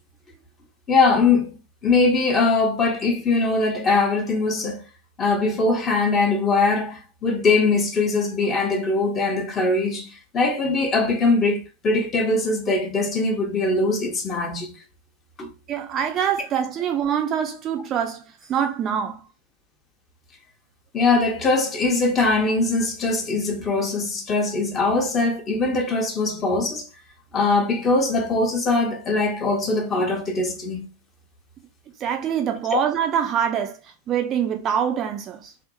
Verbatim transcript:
Yeah, m- maybe, uh, but if you know that everything was uh, beforehand, and where would their mysteries be, and the growth and the courage? Life would be uh, become pre- predictable, since like destiny would be a lose its magic. Yeah, I guess destiny wants us to trust, not now. Yeah, the trust is the timing, since trust is the process, trust is ourselves. Even the trust was pauses, uh, because the pauses are like also the part of the destiny. Exactly, the pause are the hardest, waiting without answers.